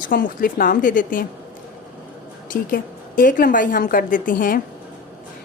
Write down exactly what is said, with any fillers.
इसको मुख्तलिफ नाम दे देते हैं, ठीक है। एक लंबाई हम कर देते हैं